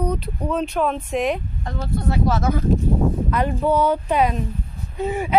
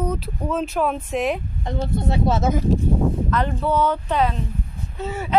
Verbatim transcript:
łączący. Albo co zakładam. Albo ten.